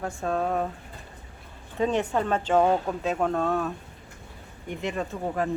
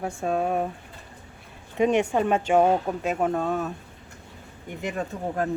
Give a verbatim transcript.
가서 등에 살만 조금 빼고는 이대로 두고 갑니다.